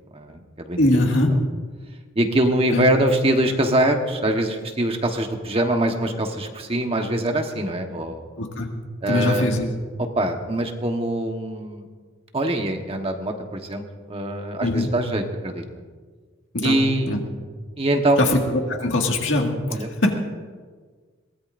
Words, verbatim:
não é? Cada vez Aham. E aquilo no Pois. inverno eu vestia dois casacos, às vezes vestia as calças do pijama, mais umas calças por cima, às vezes era assim, não é? Ou, Ok. Também já foi ah, assim. opa, mas como olha, e a andar de moto, por exemplo, ah, às vezes dá Uhum. jeito, acredita. Dá, E pronto. e Já então fui trabalhar com calças de pijama. olha,